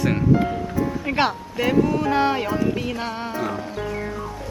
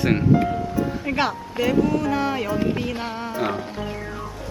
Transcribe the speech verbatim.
그러니까 내부나 연비나 어.